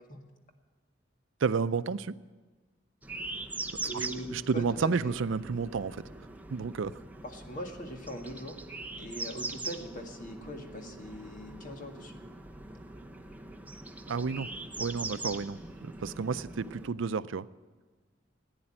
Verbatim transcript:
Tu avais un bon temps dessus? Franchement, je te demande ça, mais je me souviens même plus mon temps, en fait. Donc heu Parce que moi, je crois que j'ai fait en deux jours et heu, au total, j'ai passé quoi? J'ai passé quinze heures dessus. Ah oui, non. Oui, non, d'accord, oui, non. Parce que moi, c'était plutôt deux heures, tu vois?